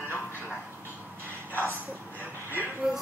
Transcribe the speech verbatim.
look like. Das